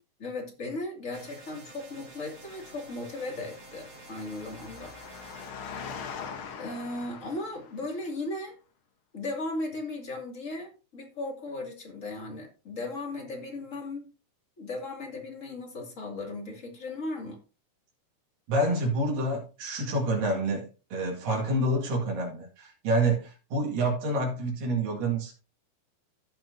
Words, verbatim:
Evet, beni gerçekten çok mutlu etti ve çok motive de etti aynı zamanda. Eee, ama böyle yine devam edemeyeceğim diye bir korku var içimde yani. Devam edebilmem devam edebilmeyi nasıl sağlarım? Bir fikrin var mı? Bence burada şu çok önemli, eee, farkındalık çok önemli. Yani bu yaptığın aktivitenin, yoganın